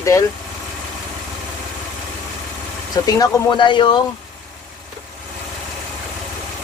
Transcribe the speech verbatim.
Del. So tingnan ko muna yung